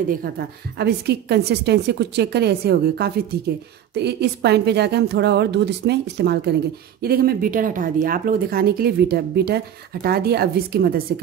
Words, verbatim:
देखा था। अब इसकी कंसिस्टेंसी कुछ चेक करें, ऐसे हो गए, काफ़ी थिक है। तो इस पॉइंट पे जाकर हम थोड़ा और दूध इसमें इस्तेमाल करेंगे। ये देखिए मैं बीटर हटा दिया, आप लोग दिखाने के लिए बीटर बीटर हटा दिया। अब विस्क की मदद से